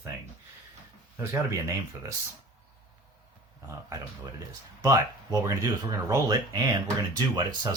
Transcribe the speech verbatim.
thing. There's got to be a name for this. Uh, I don't know what it is. But what we're going to do is we're going to roll it, and we're going to do what it says